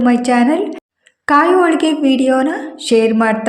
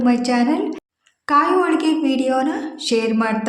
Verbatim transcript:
my channel ಕಾಯಿ ಹೋಳಿಗೆ ವಿಡಿಯೋನ share ಮಾಡ್ತಾ